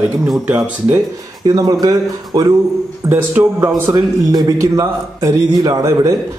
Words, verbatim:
ന്യൂടാബ്സിന്റെ ഇത് നമുക്ക് ഒരു ഡെസ്ക്ടോപ്പ് ബ്രൗസറിൽ ലഭിക്കുന്ന രീതിയിലാണ് ഇവിടെ